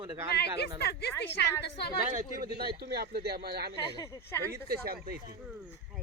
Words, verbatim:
शांत तुम्ही आपलं द्या आम्ही इतकं शांत आहे.